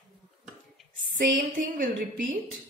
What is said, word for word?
Same thing will repeat.